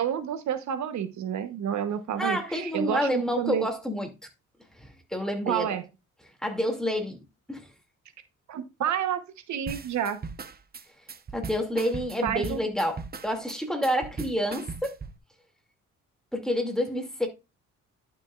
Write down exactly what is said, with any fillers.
um dos meus favoritos, né? Não é o meu favorito. Ah, tem um alemão que eu gosto muito. Eu lembrei. Qual é? Adeus, Lenin. Ah, eu assisti já. Adeus, Lenin é Vai bem do... legal. Eu assisti quando eu era criança, porque ele é de dois mil e seis.